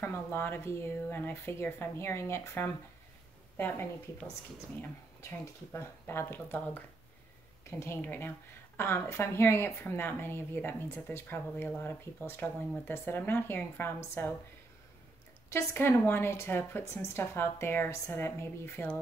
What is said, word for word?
from a lot of you, and I figure if I'm hearing it from that many people, excuse me, I'm trying to keep a bad little dog contained right now. Um, if I'm hearing it from that many of you, that means that there's probably a lot of people struggling with this that I'm not hearing from. So just kind of wanted to put some stuff out there so that maybe you feel